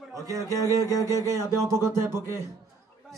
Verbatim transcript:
Ok, ok, ok, ok, ok, ok, abbiamo poco tempo che